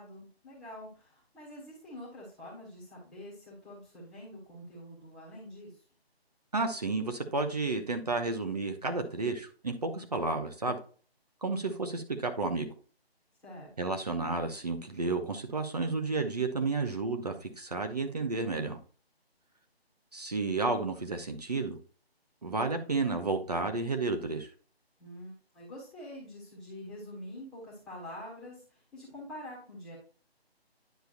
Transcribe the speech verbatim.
Legal. Mas existem outras formas de saber se eu estou absorvendo o conteúdo além disso? Ah, sim, você pode tentar resumir cada trecho em poucas palavras, sabe? Como se fosse explicar para um amigo. Certo. Relacionar assim o que leu com situações do dia a dia também ajuda a fixar e entender melhor. Se algo não fizer sentido, vale a pena voltar e reler o trecho. Hum, eu gostei disso de resumir em poucas palavras e de comparar com o dia